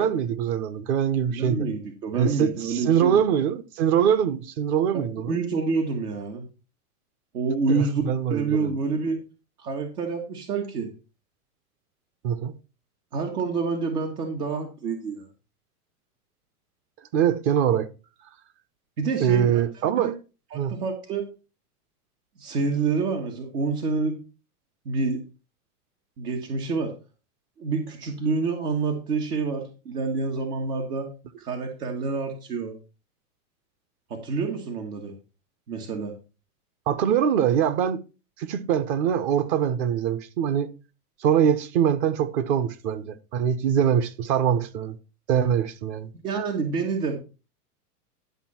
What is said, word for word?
Güven miydi kuzenin adı? Güven gibi bir şeydi. Güven miydi? Güven yani miydi? Sinir şey oluyor muydun? Sinir oluyordun mu? Sinir oluyor muydun? Uyuz oluyordum ya. O uyuzluk böyle, böyle bir karakter yapmışlar ki. Hı hı. Her konuda bence benden daha haklıydı ya. Evet, genel olarak. Bir de şey ee, ama farklı farklı serileri var mesela. on senelik bir geçmişi var. Bir küçüklüğünü anlattığı şey var. İlerleyen zamanlarda karakterler artıyor. Hatırlıyor musun onları mesela? Hatırlıyorum da ya ben küçük Ben ten'le orta Ben ten izlemiştim. Hani sonra yetişkin Ben ten çok kötü olmuştu bence. Hani hiç izlememiştim, sarmamıştım. Yani. Sevmemiştim yani. Yani beni de